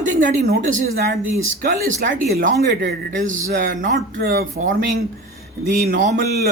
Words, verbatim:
One thing that you notice is that the skull is slightly elongated. It is uh, not uh, forming the normal